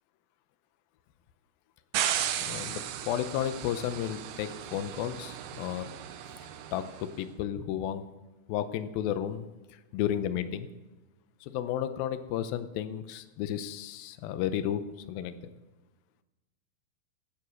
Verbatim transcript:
And the polychronic person will take phone calls or talk to people who walk, walk into the room during the meeting. So the monochronic person thinks this is uh, very rude, something like that.